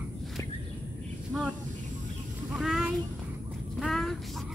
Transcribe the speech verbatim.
một hai ba